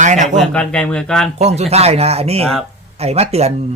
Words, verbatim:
ไก่มือก่อนไก่มือก่อนโค้งสุดท้ายนะอันนี้ไอ้มาเตือน